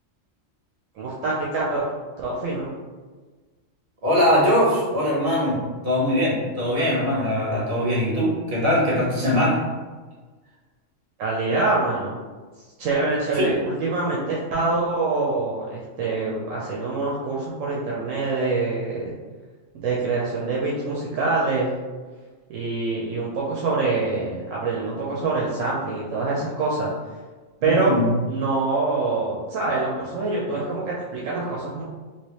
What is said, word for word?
¿Cómo estás, Ricardo? ¿Todo fino? Hola, Josh. Hola, hermano. ¿Todo muy bien? Todo bien, hermano. La verdad, todo bien. ¿Y tú? ¿Qué tal? ¿Qué tal tu semana? Calidad, mano. Chévere, chévere. Sí. Últimamente he estado este, haciendo unos cursos por internet de, de creación de beats musicales y, y un poco sobre, aprendiendo un poco sobre el sampling y todas esas cosas. Pero Mm. no, ¿sabes? Los cursos de YouTube es como que te explican las cosas